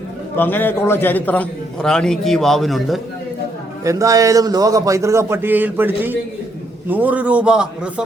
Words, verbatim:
അപ്പം അങ്ങനെയൊക്കെയുള്ള ചരിത്രം റാണി കി വാവിനുണ്ട്. എന്തായാലും ലോക പൈതൃക പട്ടികയിൽപ്പെടുത്തി നൂറ് രൂപ റിസർവ്